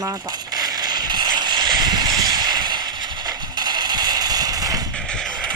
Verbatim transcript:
giornata.